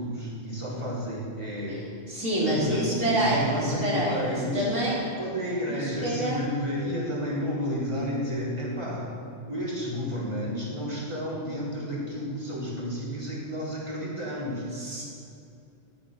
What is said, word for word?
que que só fazem, eh, Sim, mas espera aí, mas motivação espera aí, mas porreiros, também quando é a se igreja se calhar deveria também mobilizar e dizer: "Epá, estes governantes não estão dentro daquilo que são os princípios em que nós acreditamos".